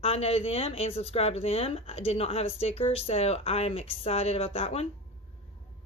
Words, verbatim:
I know them and subscribe to them. I did not have a sticker, so I'm excited about that one.